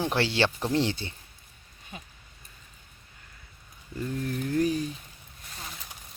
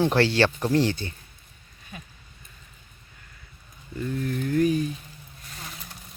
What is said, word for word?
ข่อยเหยียบก็มีติเอ้ย